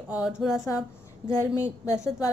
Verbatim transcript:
और थोड़ा सा घर में बहसत वाला